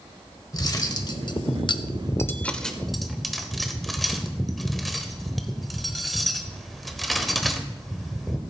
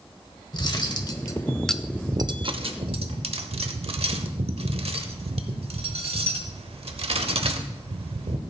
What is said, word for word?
(no speech)